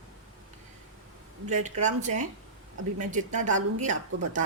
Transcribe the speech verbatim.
bread crumbs हैं, अभी मैं जितना डालूँगी आपको बता